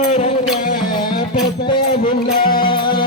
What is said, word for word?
பெத்த உள்ள